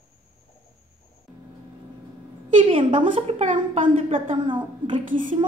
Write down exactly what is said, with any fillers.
Y bien, vamos a preparar un pan de plátano riquísimo.